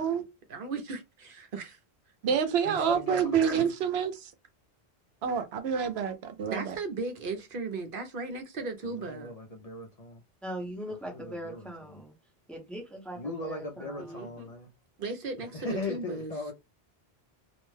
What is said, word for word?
Then for y'all all play big instruments. Oh, I'll be right back. I'll be right That's back. a big instrument. That's right next to the tuba. You look like a baritone. No, you look like a baritone. Your dick looks like you a look baritone. Like a baritone. Man. They sit next to the tubas.